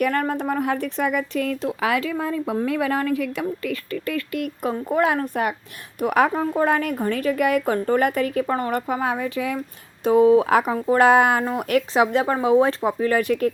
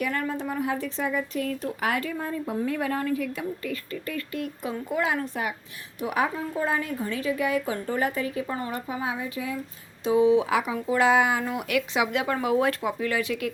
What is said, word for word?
ચેનલમાં તમારું હાર્દિક સ્વાગત છે। તો આજે મારી મમ્મી બનાવવાની છે એકદમ ટેસ્ટી ટેસ્ટી કંકોડાનું શાક। તો આ કંકોડાને ઘણી જગ્યાએ કંટોલા તરીકે પણ ઓળખવામાં આવે છે। તો આ કંકોડાનો એક શબ્દ પણ બહુ જ પોપ્યુલર છે કે